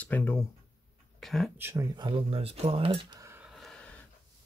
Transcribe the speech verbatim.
spindle catch along those pliers.